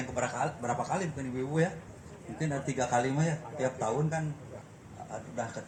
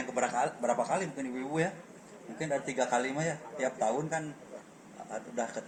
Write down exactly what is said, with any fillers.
Berapa kali, berapa kali mungkin ibu-ibu ya? Mungkin ada tiga kali mah ya. Tiap tahun kan udah ketika